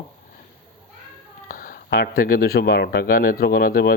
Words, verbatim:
আট থেকে দুশো বারো টাকা। নেত্রকোনাতে